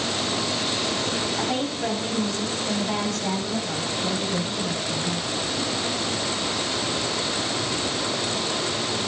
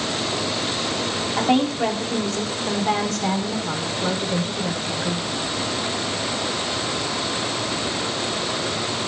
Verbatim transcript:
Faith-friendly music from a band standing apart like the winter direction.